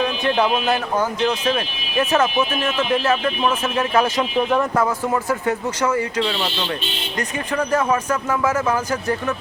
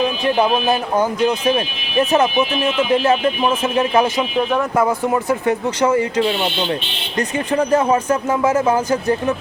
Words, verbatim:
Double nine one zero seven. এছাড়া প্রতিনিয়ত daily update motorcycle গাড়ি কালেকশন পেয়ে যাবেন তাবাসসুম মোটরসের ফেসবুক সহ ইউটিউবের মাধ্যমে। ডিসক্রিপশনে দেওয়া হোয়াটসঅ্যাপ নাম্বারে বাংলাদেশের যে কোনো